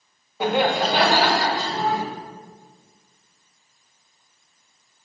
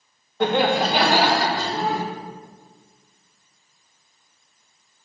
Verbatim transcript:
(no speech)